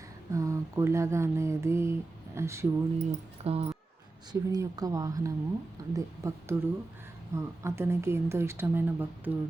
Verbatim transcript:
కొలగ అనేది శివుని యొక్క శివుని యొక్క వాహనము. అదే భక్తుడు, అతనికి ఎంతో ఇష్టమైన భక్తుడు